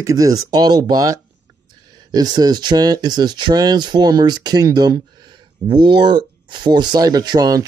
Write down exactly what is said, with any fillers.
Look at this Autobot. It says trans. It says Transformers Kingdom War for Cybertron